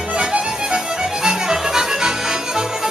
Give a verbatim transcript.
(no speech)